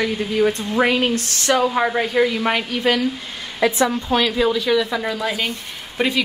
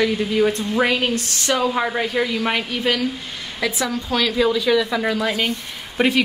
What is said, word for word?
ready to view. It's raining so hard right here. You might even at some point be able to hear the thunder and lightning. But if you